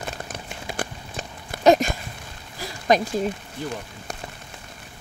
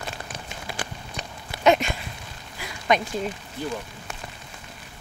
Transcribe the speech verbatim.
Thank you. You're welcome.